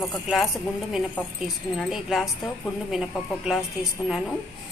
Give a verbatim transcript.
ఒక గ్లాసు గుండు మినపప్పు తీసుకున్నానండి. ఈ గ్లాస్తో గుండు మినపప్పు ఒక గ్లాస్ తీసుకున్నాను.